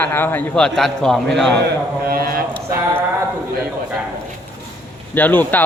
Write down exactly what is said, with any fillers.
เอาให้พ่อตัดของพี่น้องสาธุเดี๋ยวลูกเต้า